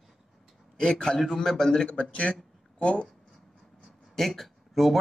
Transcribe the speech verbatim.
एक खाली रूम में बंदर के बच्चे को एक रोबोट